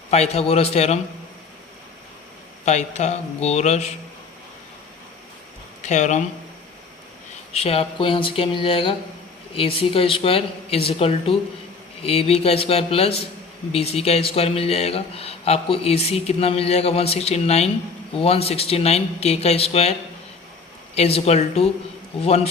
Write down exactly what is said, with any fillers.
Pythagoras theorem Pythagoras theorem से आपको यहाँ से क्या मिल जाएगा, ए सी का square is equal to A B का स्क्वायर प्लस बी सी का स्क्वायर मिल जाएगा। आपको ए सी कितना मिल जाएगा, one sixty nine one sixty nine के का square is equal to one